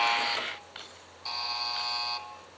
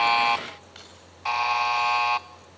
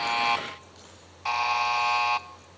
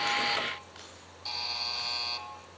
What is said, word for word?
(no speech)